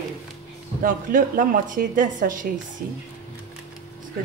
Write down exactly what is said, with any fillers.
Donc le, la moitié d'un sachet ici.